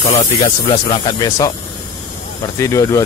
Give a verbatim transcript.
Kalau tiga sebelas berangkat besok, berarti dua dua